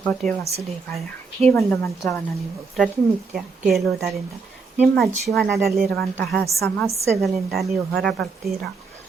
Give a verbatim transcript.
ಗಣಪತಿ ವಾಸುದೇವಾಯ. ಈ ಒಂದು ಮಂತ್ರವನ್ನು ನೀವು ಪ್ರತಿನಿತ್ಯ ಕೇಳುವುದರಿಂದ ನಿಮ್ಮ ಜೀವನದಲ್ಲಿರುವಂತಹ ಸಮಸ್ಯೆಗಳಿಂದ ನೀವು ಹೊರಬರ್ತೀರಾ.